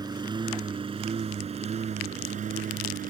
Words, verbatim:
(no speech)